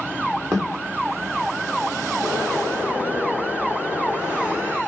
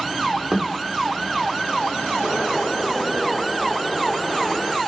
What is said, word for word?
(no speech)